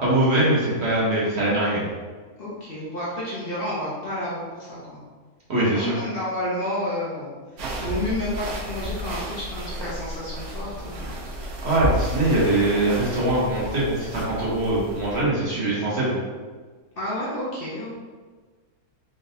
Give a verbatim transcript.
Pas mauvais, mais c'est pas, mais ça allait m'arriver, quoi. OK. Bon, après, tu me diras, on va pas à la rue pour ça, quoi. Oui, c'est sûr. Normalement, heu, bon, vaut mieux même pas trop manger quand un peu tu sens la sensation forte. Ouais, à Disney, il y a des restaurants à volonté pour cinquante euros pour manger, mais c'est su essentiel, quoi. Ah ouais? OK.